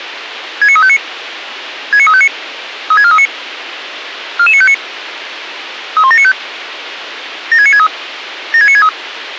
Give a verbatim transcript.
(no speech)